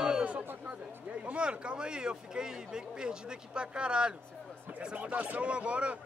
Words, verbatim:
Ô, mano, calma aí, eu fiquei meio que perdido aqui pra caralho. Essa votação agora